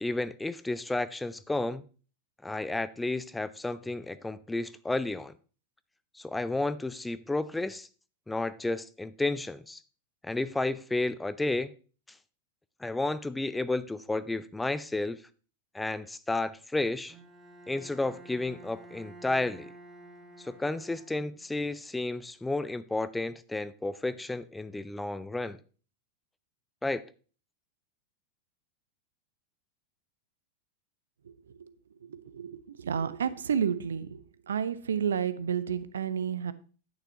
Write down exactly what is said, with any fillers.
Even if distractions come, I at least have something accomplished early on. So I want to see progress, not just intentions. And if I fail a day, I want to be able to forgive myself and start fresh instead of giving up entirely. So consistency seems more important than perfection in the long run, right? Yeah, absolutely. I feel like building any habit